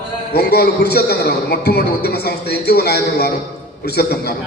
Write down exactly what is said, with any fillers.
ఒంగోలు పురుషోత్తం గారు మొట్టమొదటి ఉద్యమ సంస్థ ఎన్జిఓ నాయకుడు వారు పురుషోత్తం గారు.